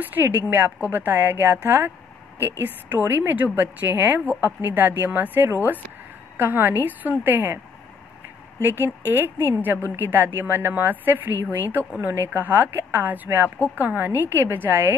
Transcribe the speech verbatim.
first reading में आपको बताया गया था कि इस स्टोरी में जो बच्चे हैं वो अपनी दादी अम्मा से रोज कहानी सुनते हैं, लेकिन एक दिन जब उनकी दादी अम्मा नमाज से फ्री हुई तो उन्होंने कहा कि आज मैं आपको कहानी के बजाय